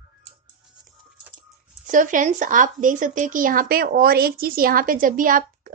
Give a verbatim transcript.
सो so friends, आप देख सकते हो कि यहाँ पे और एक चीज़, यहाँ पे जब भी आप